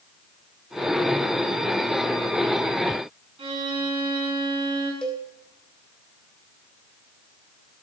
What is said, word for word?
(no speech)